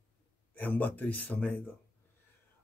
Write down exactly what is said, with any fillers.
è un batterista metal.